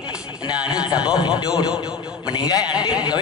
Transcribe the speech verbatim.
Nah, ini sabok hidup meninggal Andin